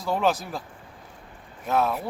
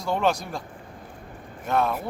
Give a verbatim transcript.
올라왔습니다. 야,